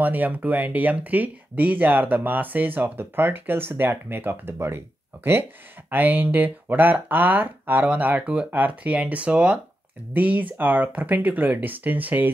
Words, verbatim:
one, M two and M three, these are the masses of the particles that make up the body. Okay, and what are R, R one, R two, R three and so on? These are perpendicular distances